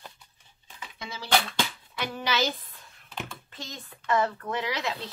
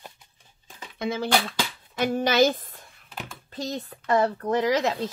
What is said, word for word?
And then we have a nice piece of glitter that we